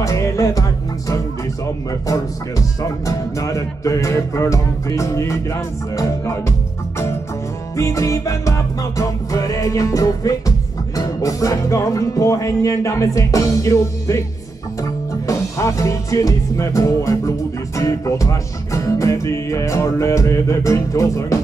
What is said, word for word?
Hele verden søng de samme falske sang. Nei, dette er for langt inn i grenseland. Vi driver en væpnet kamp for egen profitt, og flekkene på hendene deres er inngrodd dritt. Her flyr kynisme på en blodig styr på tvers, men de er allerede begynt å synge.